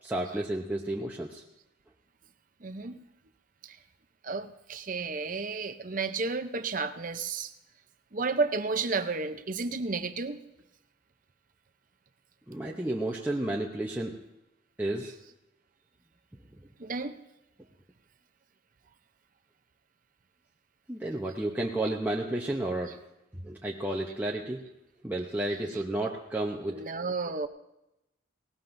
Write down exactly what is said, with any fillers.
Sadness influences the emotions. Mm-hmm. Okay, measured but sharpness. What about emotional aberrant? Isn't it negative? I think emotional manipulation is. Then, Then what you can call it manipulation, or I call it clarity. Well, clarity should not come with. no.